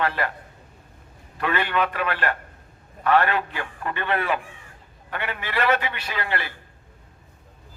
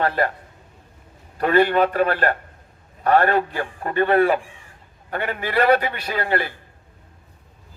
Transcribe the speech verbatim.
അല്ല, തൊഴിൽ മാത്രമല്ല, ആരോഗ്യം, കുടിവെള്ളം, അങ്ങനെ നിരവധി വിഷയങ്ങളിൽ